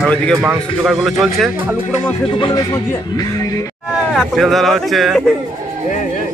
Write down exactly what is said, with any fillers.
আর ওইদিকে মাংস জোগাড়গুলো চলছে, তেল ঢালা হচ্ছে।